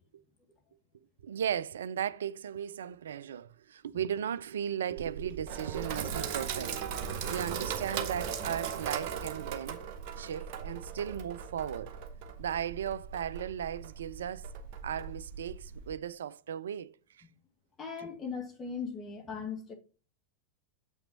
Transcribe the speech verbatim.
Yes, and that takes away some pressure. We do not feel like every decision must be perfect. We understand that our life can bend, shift, and still move forward. The idea of parallel lives gives us our mistakes with a softer weight. And in a strange way, our mistakes